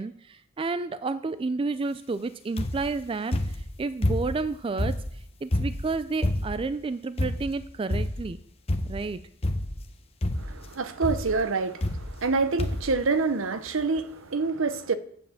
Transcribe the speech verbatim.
and onto individuals too, which implies that if boredom hurts, it's because they aren't interpreting it correctly, right? Of course, you're right. And I think children are naturally inquisitive.